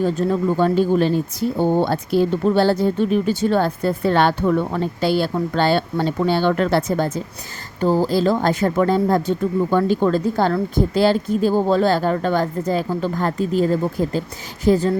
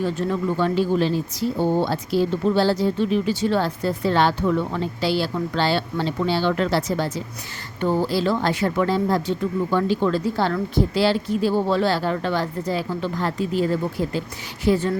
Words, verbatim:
ওর জন্য Glucon D গুলে নিচ্ছি। ও আজকে দুপুরবেলা যেহেতু ডিউটি ছিল, আস্তে আস্তে রাত হলো অনেকটাই, এখন প্রায় মানে পৌনে এগারোটার কাছে বাজে। তো এলো, আসার পরে আমি ভাবছি একটু গ্লুকন ডি করে দিই, কারণ খেতে আর কি দেবো বলো, এগারোটা বাজতে যায়, এখন তো ভাতই দিয়ে দেবো খেতে। সেই জন্য